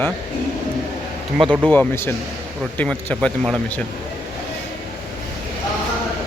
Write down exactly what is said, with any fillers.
ತುಂಬ ದೊಡ್ಡ ಮಿಷನ್, ರೊಟ್ಟಿ ಮತ್ತು ಚಪಾತಿ ಮಾಡೋ ಮಿಷನ್.